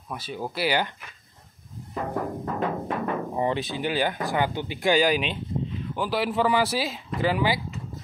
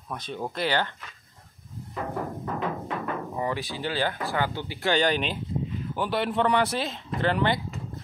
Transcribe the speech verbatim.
masih oke okay ya. Orisinil ya, satu tiga ya ini. Untuk informasi Grand Max